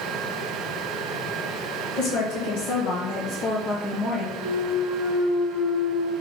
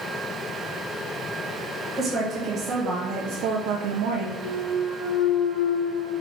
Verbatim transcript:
This work took him so long that it was four o'clock in the morning.